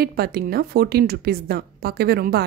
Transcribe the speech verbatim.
Rate பார்த்தீங்கன்னா fourteen rupees தான். பார்க்கவே ரொம்ப